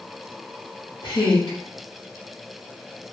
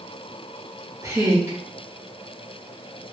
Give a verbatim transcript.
pig,